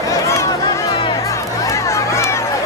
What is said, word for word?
(no speech)